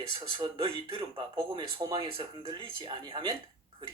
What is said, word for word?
서서 너희 들은 바 복음의 소망에서 흔들리지 아니하면 그리